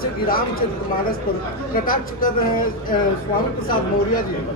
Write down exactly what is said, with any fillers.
श्री रामचंद्र मानस पर कटाक्ष कर रहे हैं स्वामी प्रसाद मौर्य जी।